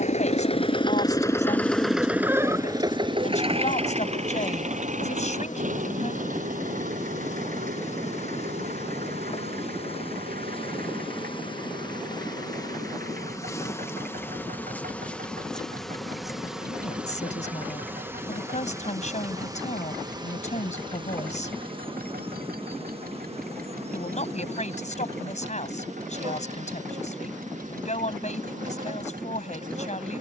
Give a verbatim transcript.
Katy asked exactly to be heard, and she glanced up at Jane as if shrinking from her "Yes," said his mother, for the first time showing her terror in the tones of her voice. "You will not be afraid to stop in this house?" she asked contemptuously. "Go on bathing Miss Bell's forehead, shall you?